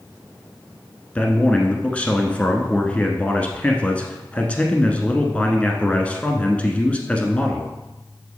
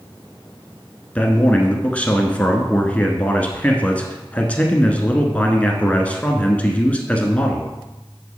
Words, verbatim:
That morning, the book-selling firm where he had bought his pamphlets had taken his little binding apparatus from him to use as a model.